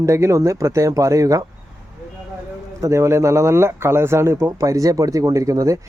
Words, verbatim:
ഉണ്ടെങ്കിൽ ഒന്ന് പ്രത്യേകം പറയുക. അതേപോലെ നല്ല നല്ല കളേഴ്സാണ് ഇപ്പോൾ പരിചയപ്പെടുത്തിക്കൊണ്ടിരിക്കുന്നത്.